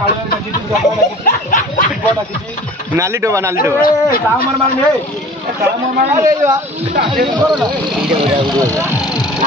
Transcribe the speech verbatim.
नाली डोबा नाली डोबा काम मार मार